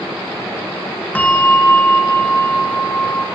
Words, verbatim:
(no speech)